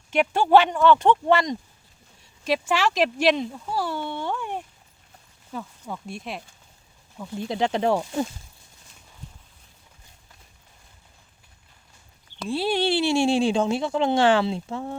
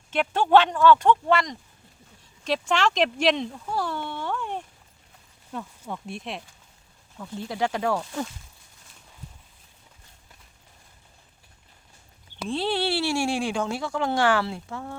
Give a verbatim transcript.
เก็บทุกวันออกทุกวันเก็บเช้าเก็บเย็นโอ้โหออกดีแท้ออกดีกระดักกระดอนี่นี่นี่นี่ดอกนี้ก็กำลังงามนี่ป้า